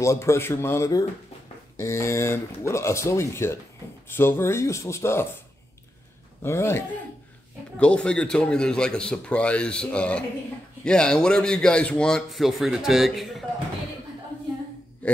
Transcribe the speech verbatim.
blood pressure monitor, and what a sewing kit. So very useful stuff. All right. Goldfinger told me there's like a surprise. Uh, yeah, and whatever you guys want, feel free to take.